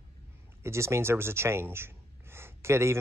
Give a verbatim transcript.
It just means there was a change. Could even